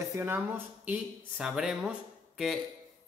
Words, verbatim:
seleccionamos y sabremos que